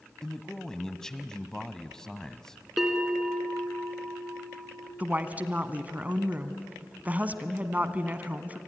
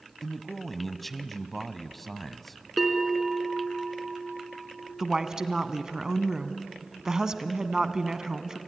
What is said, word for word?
in the growing and changing body of science. The wife did not leave her own room. The husband had not been at home for